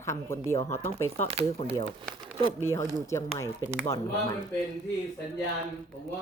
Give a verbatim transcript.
ทำคนเดียวเขาต้องไปเสาะซื้อคนเดียวโชคดีเขาอยู่เชียงใหม่เป็นบ่อนของมันเป็นที่สัญญาณผมว่า